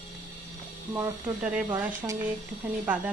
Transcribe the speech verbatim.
মটর ডালের বড়ার সঙ্গে একটুখানি বাদাম